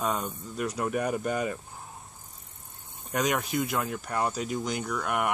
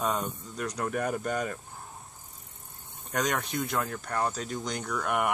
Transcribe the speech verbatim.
Uh, there's no doubt about it. And they are huge on your palate. They do linger. Uh,